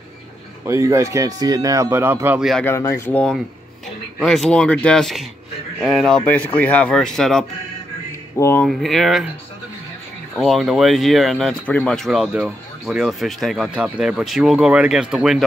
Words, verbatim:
Well, you guys can't see it now, but I'll probably, I got a nice long, nice longer desk, and I'll basically have her set up along here, along the way here, and that's pretty much what I'll do with the other fish tank on top of there. But she will go right against the window.